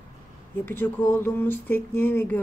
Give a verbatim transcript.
Yapacak olduğumuz tekniğe ve